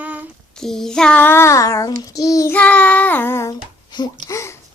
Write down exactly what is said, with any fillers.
기상 기상